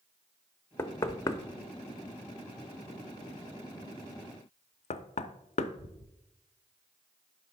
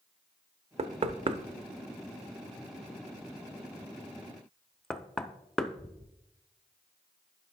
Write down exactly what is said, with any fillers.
(no speech)